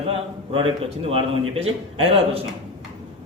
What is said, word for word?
Product వచ్చింది వాడదామని చెప్పేసి హైదరాబాద్ వచ్చినాం.